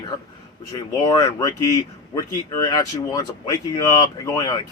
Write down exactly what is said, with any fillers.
between Laura and Ricky. Ricky actually winds up waking up and going on a